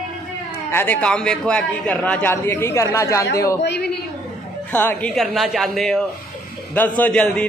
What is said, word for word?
ਇਹਦੇ काम वेखो है की करना चाहती है की करना चाहते हो हाँ की करना चाहते हो दसो जल्दी।